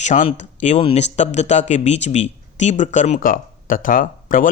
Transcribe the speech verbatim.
शांत एवं निस्तब्धता के बीच भी तीव्र कर्म का तथा प्रबल